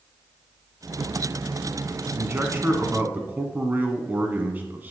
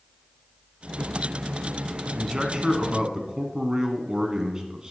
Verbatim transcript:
Conjecture about the corporeal organs